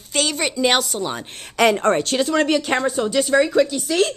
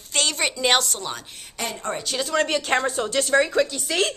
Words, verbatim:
favorite nail salon. And all right, she doesn't want to be on camera, so just very quick, you see?